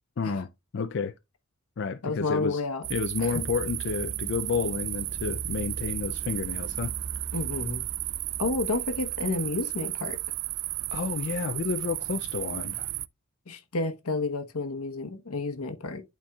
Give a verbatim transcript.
Oh, okay. Right, I was because it long was way off. it was more important to to go bowling than to maintain those fingernails, huh? Hmm. Oh, don't forget an amusement park. Oh yeah, we live real close to one. You should definitely go to an amusement amusement park.